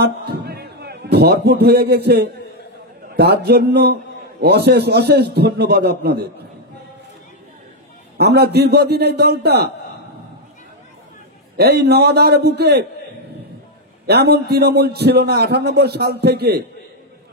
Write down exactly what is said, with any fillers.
ভরপুর হয়ে গেছে, তার জন্য অশেষ অশেষ ধন্যবাদ আপনাদের। আমরা দীর্ঘদিন এই দলটা এই নওয়াদার বুকে এমন তৃণমূল ছিল না। আটানব্বই সাল থেকে